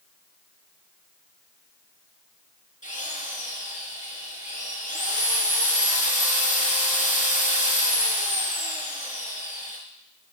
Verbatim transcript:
(no speech)